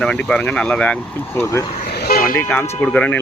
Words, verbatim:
இந்த வண்டி பாருங்கள் நல்லா வேகத்தில் போகுது. இந்த வண்டியை காமிச்சு கொடுக்குறேன்னு